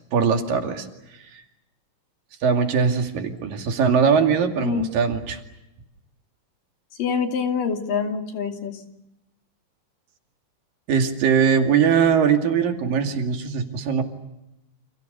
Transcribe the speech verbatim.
por las tardes. Estaba muchas de esas películas. O sea, no daban miedo, pero me Sí, gustaban mucho. sí, a mí también me gustaban mucho esas. Este, voy a, ahorita voy a ir a comer, si gustas después hablamos.